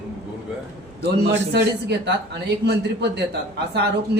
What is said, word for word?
दोन मर्सिडीज घेतात आणि एक मंत्रीपद देतात असा आरोप